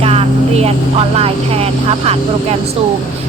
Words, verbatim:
การเรียนออนไลน์แทนนะคะผ่านโปรแกรม Zoom